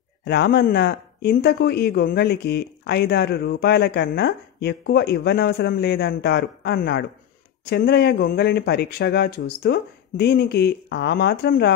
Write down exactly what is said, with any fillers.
రామన్న ఇంతకు ఈ గొంగళికి ఐదారు రూపాయల కన్నా ఎక్కువ ఇవ్వనవసరం లేదంటారు అన్నాడు. చంద్రయ్య గొంగళిని పరీక్షగా చూస్తూ, దీనికి ఆ మాత్రం రా